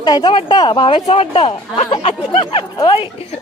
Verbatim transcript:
त्याचं वाटतं भावेचं वाटतं.